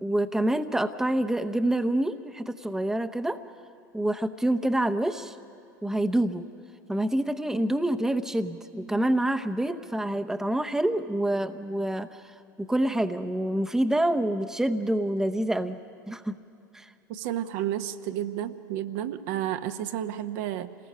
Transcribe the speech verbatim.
وكمان تقطّعي ج جبنة رومي حتت صغيّرة كده، وحطّيهم كده على الوش وهيدوبوا، فأمّا هتيجي تاكلي الإندومي هتلاقيها بتشد، وكمان معاها بيض فهيبقى طعمها حلو و و وكل حاجة، ومفيدة وبتشد ولذيذة أوي. بُصّي أنا اتحمست جدًا، جدًا، آآ أساسًا باحب